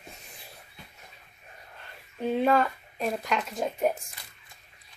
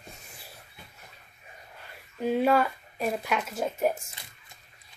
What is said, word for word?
not in a package like this.